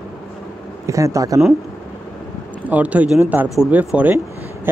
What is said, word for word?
এখানে তাকানো অর্থ এই জন্য তার পূর্বে পরে